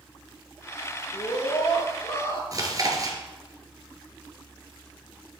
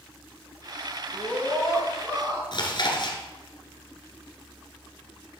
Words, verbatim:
(no speech)